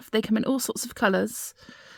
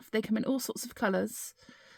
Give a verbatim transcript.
they come in all sorts of colours.